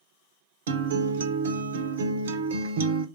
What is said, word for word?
(no speech)